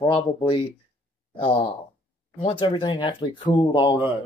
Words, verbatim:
probably uh, once everything actually cooled all right.